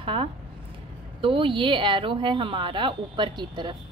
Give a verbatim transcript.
था। तो ये एरो है हमारा ऊपर की तरफ।